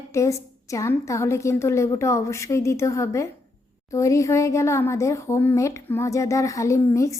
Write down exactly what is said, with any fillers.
Test চান তাহলে কিন্তু লেবুটা অবশ্যই দিতে হবে। তৈরি হয়ে গেল আমাদের হোমমেড মজাদার হালিম মিক্স।